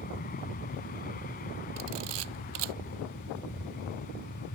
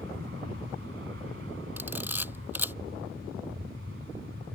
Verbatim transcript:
(no speech)